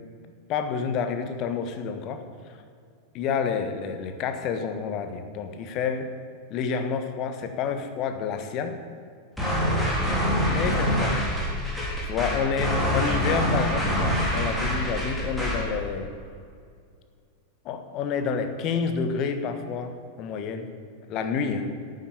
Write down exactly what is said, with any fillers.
pas besoin d'arriver totalement au sud encore. Il y a les, les, les quatre saisons, on va dire. Donc il fait légèrement froid, c'est pas un froid glacial. Mais tu vois, on est en hiver, par exemple, on l'a dit, on est dans les, on est dans les quinze degrés parfois en moyenne, la nuit. Hein.